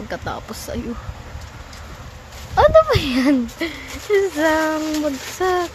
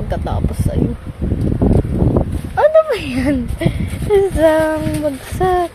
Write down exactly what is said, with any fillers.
Katapos ayun. Ano ba yan? Isang bagsak.